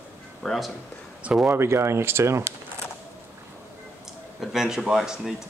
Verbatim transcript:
Rousing. So why are we going external? Adventure bikes need to